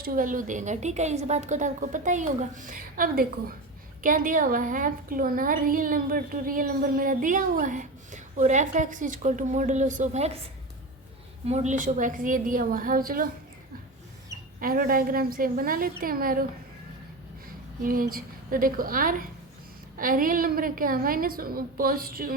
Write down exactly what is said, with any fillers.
Value देगा, ठीक है। इस बात को तो आपको पता ही होगा। अब देखो क्या दिया हुआ है, F clone are real number two real number मेरा दिया हुआ है, और F x equal to modulus of x modulus of x ये दिया हुआ है। चलो एरो डायग्राम से बना लेते हैं हम एरो इमेज। तो देखो आर रियल नंबर क्या है, माइनस पॉजिटिव